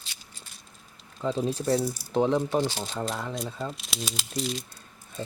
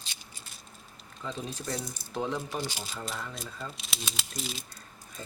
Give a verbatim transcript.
ก็ตัวนี้จะเป็นตัวเริ่มต้นของทางร้านเลยนะครับที่